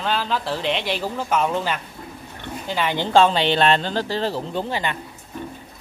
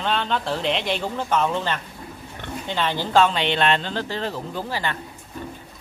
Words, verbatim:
nó nó tự đẻ dây gúng nó còn luôn nè. Đây nè, những con này là nó nó nó rụng gúng rồi nè.